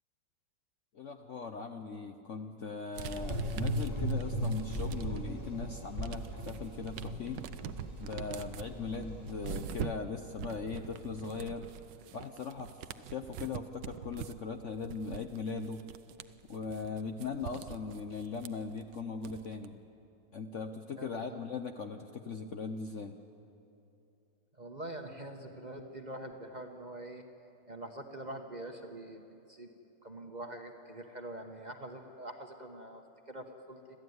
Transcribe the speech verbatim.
ايه الاخبار؟ عامل ايه؟ كنت آه، نازل كده يا اسطى من الشغل، ولقيت الناس عماله تحتفل كده في كافيه ب- بعيد ميلاد آه، كده لسه بقى ايه طفل صغير. واحد صراحه شافه كده وافتكر كل ذكريات عيد عيد ميلاده، وبيتمنى اصلا ان اللمه دي تكون موجوده تاني. انت بتفتكر عيد يعني ميلادك ولا بتفتكر الذكريات دي ازاي؟ والله يعني هي الذكريات دي الواحد بيحاول ان هو ايه، يعني لحظات كده الواحد بيعيشها بي- بتسيب كمان جواه حاجات كتير حلوة. يعني احلى ذك... احلى ذكرى انا افتكرها في طفولتي